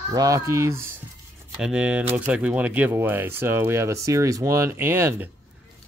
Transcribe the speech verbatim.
Rockies, and then it looks like we want a giveaway. So we have a Series one and